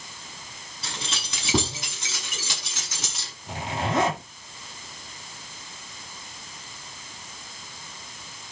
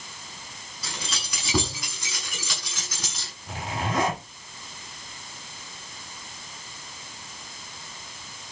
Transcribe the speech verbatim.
(no speech)